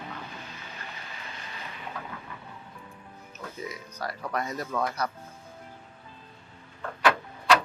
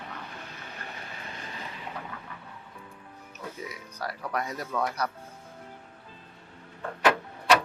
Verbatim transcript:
โอเคใส่เข้าไปให้เรียบร้อยครับ